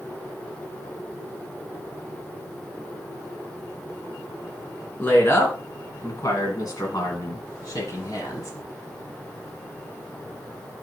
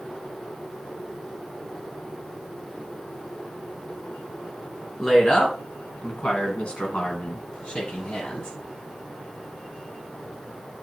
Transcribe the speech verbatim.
Laid up? Inquired Mister Harmon, shaking hands.